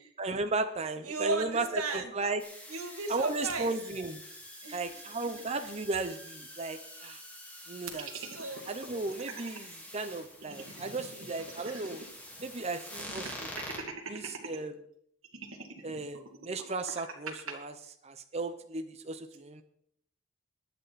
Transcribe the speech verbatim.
You can remember time. You You can remember certain understand? like You'll be I'm always surprised. wondering, like how how do you guys do it? Like ah, you know that I don't know. Maybe it's kind of like I just feel like I don't know. Maybe I feel also this uh, uh, menstrual cycle also has has helped ladies also to